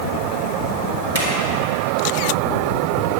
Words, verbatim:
(no speech)